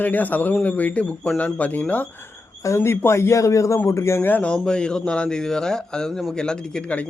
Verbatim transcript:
நேரடியாக சபரிமலை போயிட்டு புக் பண்ணலான்னு பார்த்தீங்கன்னா அது வந்து இப்போ ஐயாயிரம் பேர் தான் போட்டிருக்காங்க நவம்பர் இருபத்தி நாலாம் தேதி வரை. அது வந்து நமக்கு எல்லாத்தையும் டிக்கெட் கிடைக்கும்.